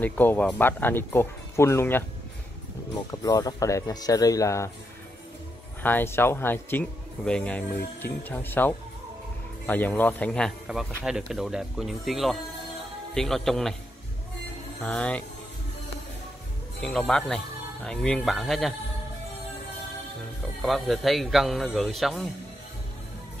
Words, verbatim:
Nico và bát Anico full luôn nha. Một cặp loa rất là đẹp nha. Series là hai sáu hai chín về ngày mười chín tháng sáu. Và dòng loa thẳng hàng. Các bạn có thấy được cái độ đẹp của những tiếng loa. Tiếng loa trong này. Đấy. Tiếng loa bát này. Đấy, nguyên bản hết nha. Các bác sẽ thấy gân nó gợi sóng nha.